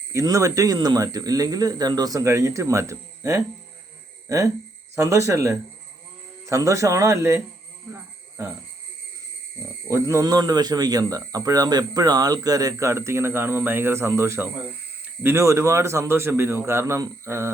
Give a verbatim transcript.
ഇന്ന് പറ്റും ഇന്ന് മാറ്റും, ഇല്ലെങ്കിൽ രണ്ട് ദിവസം കഴിഞ്ഞിട്ട് മാറ്റും. ഏ ഏ സന്തോഷമല്ലേ? സന്തോഷമാണോ അല്ലേ? ആ ഒന്ന് ഒന്നുകൊണ്ട് വിഷമിക്കണ്ട. അപ്പോഴാകുമ്പോൾ എപ്പോഴും ആൾക്കാരെയൊക്കെ അടുത്തിങ്ങനെ കാണുമ്പോൾ ഭയങ്കര സന്തോഷമാവും. ബിനു ഒരുപാട് സന്തോഷം ബിനു. കാരണം